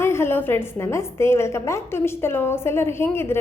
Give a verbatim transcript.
Hi hello friends, ನಮಸ್ತೆ. Welcome back to ಮಿಶಿತಾ vlogs. ಎಲ್ಲರೂ ಹೆಂಗಿದ್ರೆ